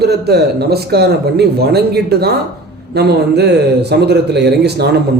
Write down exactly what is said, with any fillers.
சமுத்திரத்தை நமஸ்காரம் பண்ணி வணங்கிட்டு தான் நம்ம வந்து சமுத்திரத்தில் இறங்கி ஸ்நானம் பண்ணுவோம்.